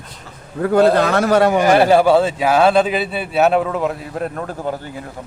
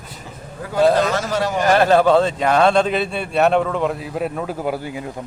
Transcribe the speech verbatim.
ഇവർക്ക് കാണാനും വരാൻ പോകുന്നില്ല. അപ്പോൾ അത് ഞാനത് കഴിഞ്ഞ് ഞാൻ അവരോട് പറഞ്ഞു, ഇവരെന്നോട് ഇത് പറഞ്ഞു ഇങ്ങനെ